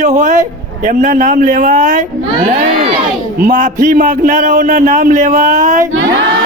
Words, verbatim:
હોય એમના નામ લેવાય નહીં, માફી માંગનારાઓના નામ લેવાય નહીં,